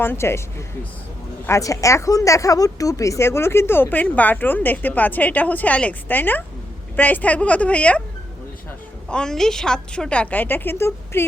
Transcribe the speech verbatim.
পঞ্চাশ। আচ্ছা এখন দেখাবো টু পিস, এগুলো কিন্তু ওপেন বাটন দেখতে পাচ্ছেন, এটা হচ্ছে অ্যালেক্স তাই না? প্রাইস থাকবে কত ভাইয়া? অনলি সাতশো টাকা। এটা কিন্তু